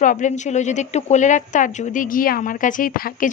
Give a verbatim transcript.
problem ছিল, যদি একটু কোলে রাখতো আর যদি গিয়ে আমার কাছেই থাকে